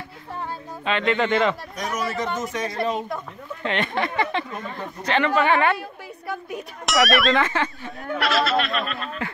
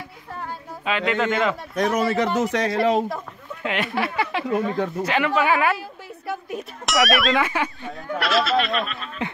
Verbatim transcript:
Ah, dito, dito. Kay Romy Carduse, hello. Romy Carduse. Si anong pangalan? Yung base camp dito. Ah, dito na.